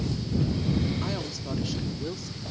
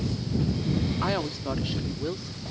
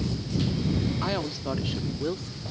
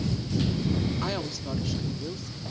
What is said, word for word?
I always thought it should be Wilson.